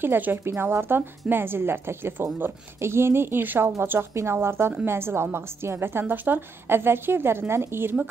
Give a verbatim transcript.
tikiləcək binalardan mənzillər təklif olunur. Yeni inşa olunacaq binalardan mənzil almaq istəyən vətəndaşlar əvvəlki evlərindən iyirmi